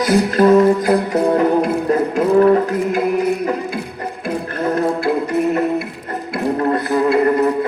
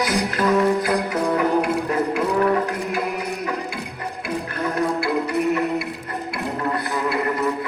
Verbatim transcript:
(no speech)